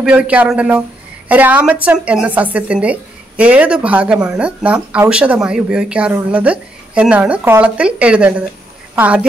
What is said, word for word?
ഉപയോഗിക്കാറുണ്ടല്ലോ. രാമച്ചം എന്ന സസ്യത്തിന്റെ ഏത് ഭാഗമാണ് നാം ഔഷധമായി ഉപയോഗിക്കാറുള്ളത് എന്നാണ് കോളത്തിൽ എഴുതേണ്ടത്. ആദ്യം